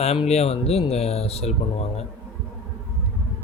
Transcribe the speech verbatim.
ஃபேமிலியாக வந்து இங்கே செல் பண்ணுவாங்க.